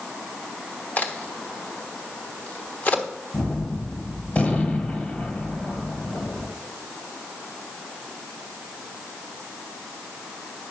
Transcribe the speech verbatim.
(no speech)